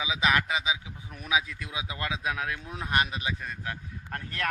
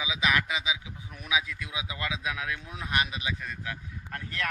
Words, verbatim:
अठरा तारखेपासून उन्हाची तीव्रता वाढत जाणार आहे म्हणून हा अंदाज लक्षात येतात. आणि हे